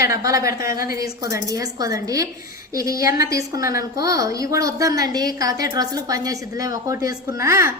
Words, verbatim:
డబ్బాలో పెడతామే కానీ తీసుకోదండి, వేసుకోదండి. ఇక ఇవన్న తీసుకున్నాను అనుకో, ఇవి కూడా వద్దండి. కాకపోతే డ్రెస్సులకు పనిచేసిద్దిలే, ఒక్కోటి వేసుకున్నా